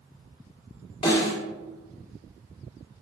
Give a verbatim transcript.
(no speech)